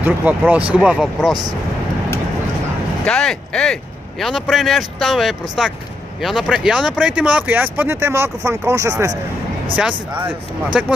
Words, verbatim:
Друг въпрос, хубав въпрос. Кай, ей, я направи нещо там, бе, простак. Я направи, я направите малко, я спъднете малко в unconsciousness. Сега си...